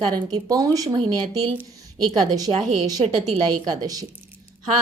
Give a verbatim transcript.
कारण की पौष महिन्यातील एकादशी आहे षटतिला एकादशी. हा